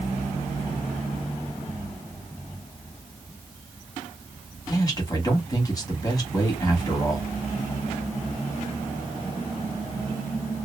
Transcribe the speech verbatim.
Asked if I don't think it's the best way after all.